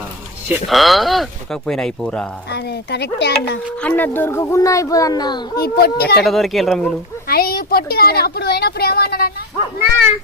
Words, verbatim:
దొరకపోయినా అదే కరెక్టే అన్న అన్న దొరకకుండా అయిపోదు అన్న ఈ పొట్టి ఎక్కడ దొరికేళ్ళరా మీరు అరే ఈ పొట్టి అప్పుడు పోయినప్పుడు ఏమన్నాడు అన్న